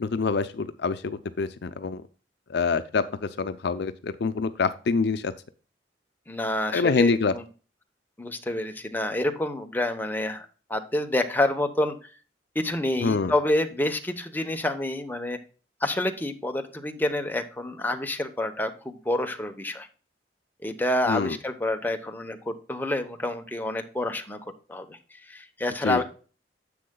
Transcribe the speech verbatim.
নতুনভাবে আবিষ্ আবিষ্কার করতে পেরেছিলেন এবং আ সেটা আপনার কাছে অনেক ভালো লেগেছিল। এরকম কোন ক্রাফটিং জিনিস আছে? না থাকে না আসলে এরকম হ্যান্ডিক্রাফট? বুঝতে পেরেছি। না এরকম গ্রা মানে হাতে দেখার মতন কিছু নেই। হুম। তবে বেশ কিছু জিনিস আমি মানে আসলে কি পদার্থবিজ্ঞানের এখন আবিষ্কার করাটা খুব বড়সড় বিষয়। এইটা হুম। আবিষ্কার করাটা এখন মানে করতে হলে মোটামুটি অনেক পড়াশোনা করতে হবে। এছাড়া জি।